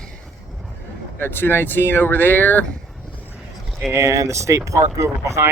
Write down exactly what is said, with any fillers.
Got two nineteen over there, and the state park over behind.